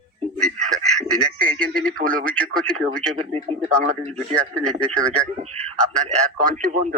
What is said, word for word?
তিনি একটা এজেন্ট, তিনি ফুল অভিযোগ করছেন, অভিযোগের ভিত্তিতে বাংলাদেশ বিটিআরসি নির্দেশ অনুযায়ী আপনার অ্যাকাউন্টটি বন্ধ